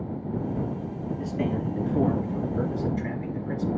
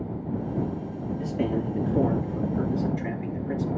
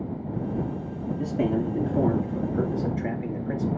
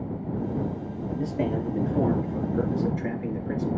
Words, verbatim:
This band had been formed for the purpose of trapping the principal.